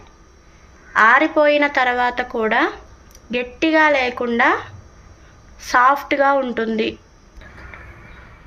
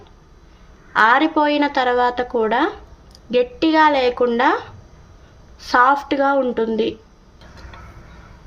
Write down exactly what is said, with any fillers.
ఆరిపోయిన తర్వాత కూడా గట్టిగా లేకుండా సాఫ్ట్గా ఉంటుంది.